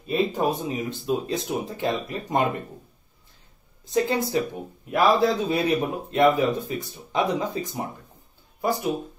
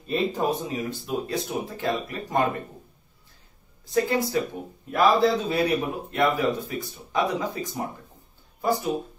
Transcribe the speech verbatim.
Eight thousand units ಎಷ್ಟು ಅಂತ calculate ಮಾಡಬೇಕು. ಸೆಕೆಂಡ್ ಸ್ಟೆಪ್, ಯಾವ್ದಾವ್ದು ವೇರಿಯಬಲ್ ಯಾವ್ದಾವ್ದು ಫಿಕ್ಸ್ಡ್ ಅದನ್ನ ಫಿಕ್ಸ್ ಮಾಡಬೇಕು. ಫಸ್ಟ್